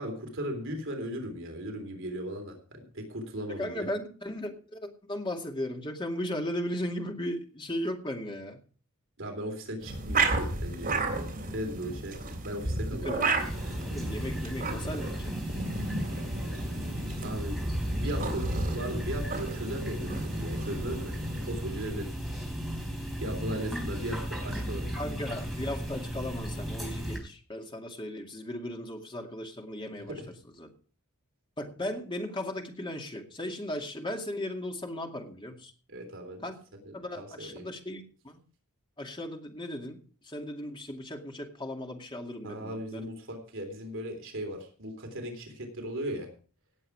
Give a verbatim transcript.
Abi kurtarırım. Büyük ihtimal ölürüm ya. Ölürüm gibi geliyor bana da. Yani pek Ya kurtulamam kanka gibi. ben, ben de hayatımdan bahsediyorum. Çok sen bu işi halledebileceğin gibi bir şey yok bende ya. Ya ben ofisten çıkmayayım. Bence. Ne o şey? Ben ofiste kalıyorum. Yemek yemek nasıl halledeceğim? Abi bir hafta var bir hafta çözer mi? Çözer mi? Koskoca devlet. Bir hafta neresinde bir hafta aç kalır. Kanka bir hafta aç kalamazsan o iş geç. Ben sana söyleyeyim. Siz birbirinizi ofis arkadaşlarınla yemeye başlarsınız zaten. Bak ben benim kafadaki plan şu. Sen şimdi aşağı ben senin yerinde olsam ne yaparım biliyor musun? Evet abi. Hatta aşağıda şey mi? Aşağıda ne dedin? Sen dedin işte bıçak bıçak palamala bir şey alırım dedim. Aa, bizim mutfak ya bizim böyle şey var. Bu catering şirketleri oluyor ya.